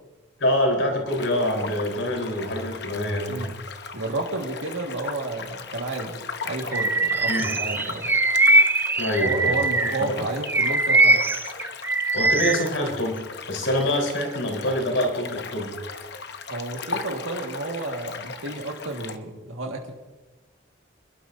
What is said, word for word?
اه بتاعت الكوبري، اه عند دار الحركة التجارية دي. مم. جربت قبل كده اللي هو كان عادي عادي خالص القطر مش مم. عادي. هو ايوه. هو المتفوق عليه كلهم كده حاجة. هو كده هي سفرة التوب، بس انا بقى سمعت ان ابو طارق ده بقى توب التوب. هو مشكلته أبو طارق إن هو محتاج أكتر من اللي هو الأكل